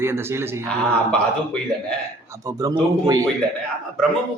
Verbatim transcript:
அந்த செயலை செய்ய அப்ப அதுவும் போய் தானே, அப்ப பிரம்மமும் போய் தானே. ஆமா பிரம்மமும்